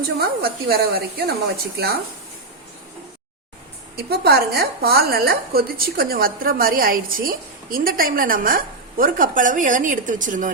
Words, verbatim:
கொஞ்சமா வத்தி வர வரைக்கும் நம்ம வச்சுக்கலாம். இப்ப பாருங்க பால் நல்லா கொதிச்சு கொஞ்சம் வத்துற மாதிரி ஆயிடுச்சு. இந்த டைம்ல நம்ம ஒரு கப் அளவு இளநீ எடுத்து வச்சிருந்தோம்.